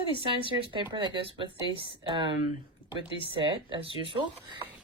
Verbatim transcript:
The design series paper that goes with this um with this set as usual,